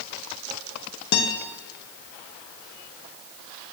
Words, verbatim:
(no speech)